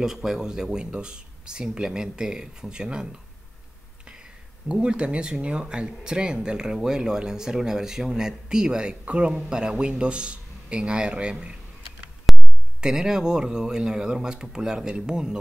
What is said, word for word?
los juegos de Windows simplemente funcionando. Google también se unió al tren del revuelo al lanzar una versión nativa de Chrome para Windows en A R M. Tener a bordo el navegador más popular del mundo